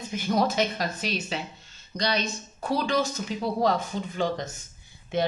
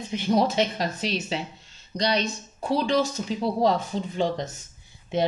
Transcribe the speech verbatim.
What I can say is that, guys, kudos to people who are food vloggers.